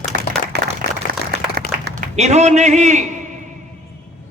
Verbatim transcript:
इन्होंने ही